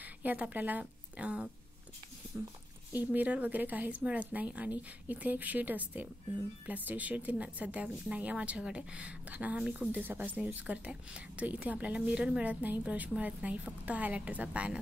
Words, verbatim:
यात आपल्याला मिरर वगैरे काहीच मिळत नाही आणि इथे एक शीट असते प्लास्टिक शीट, ती सध्या नाही आहे माझ्याकडे कारण हा मी खूप दिवसापासून यूज करते. तर इथे आपल्याला मिरर मिळत नाही, ब्रश मिळत नाही, फक्त हायलायटरचा पॅन